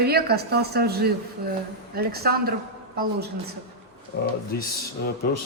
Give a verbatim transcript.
Человек остался жив. Александр Положенцев. Uh, this uh, person